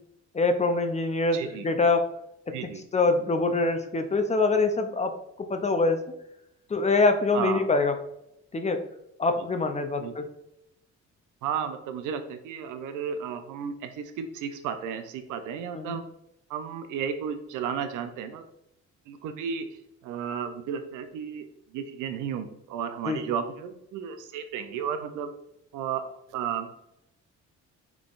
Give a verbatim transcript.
AI prompt engineer, जी, जी। Data जी, जी। Ethics और robot trainers के, तो ये सब अगर ये सब आपको पता होगा जैसे, तो एआई आपकी जॉब ले नहीं हाँ। पाएगा, ठीक है? आपको क्या मानना है इस बात पे? बिल्कुल। हाँ, मतलब मुझे लगता है कि अगर अ, हम ऐसी स्किल सीख पाते हैं सीख पाते हैं या हुँ, हुँ। मतलब हम एआई को चलाना जानते हैं ना, बिल्कुल भी अ, मुझे लगता है कि ये चीज़ें नहीं होंगी और जी, हमारी जी। जॉब जो है बिल्कुल सेफ रहेंगी और मतलब अ अ